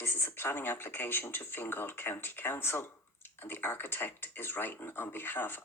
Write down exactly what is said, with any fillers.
This is a planning application to Fingal County Council, and the architect is writing on behalf